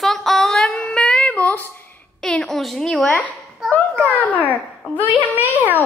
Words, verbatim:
van alle meubels in onze nieuwe woonkamer. Wil je meehelpen?